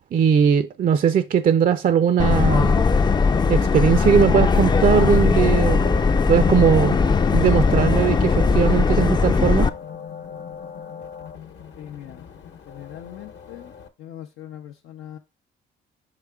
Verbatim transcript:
Y no sé si es que tendrás alguna experiencia que me puedas contar donde puedas como demostrarme de que efectivamente eres de tal forma. Sí, mira, generalmente yo me considero una persona